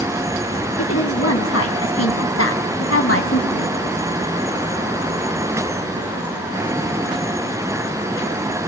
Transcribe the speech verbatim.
If it is one side, it means that. How might you know?